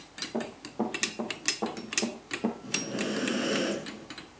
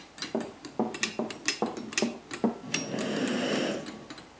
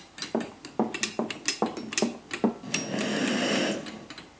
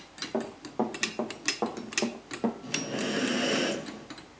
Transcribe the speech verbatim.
(no speech)